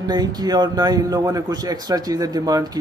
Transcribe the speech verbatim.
नहीं की और ना ही इन लोगों ने कुछ एक्स्ट्रा चीज़ें डिमांड की।